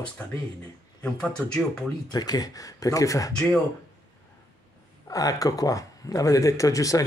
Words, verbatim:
sta bene, è un fatto geopolitico. Perché? Perché no, fa... Geo... Ah, ecco qua, avete detto giusto